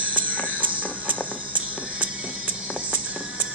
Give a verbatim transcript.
(no speech)